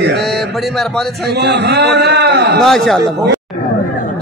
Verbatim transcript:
बड़ी मेहरबानी माशाअल्लाह।